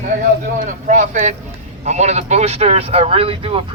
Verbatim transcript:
How y'all doing? I'm Prophet. I'm one of the boosters. I really do appreciate